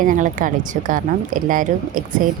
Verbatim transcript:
ഞങ്ങൾ കളിച്ചു. കാരണം എല്ലാവരും എക്സൈറ്റ്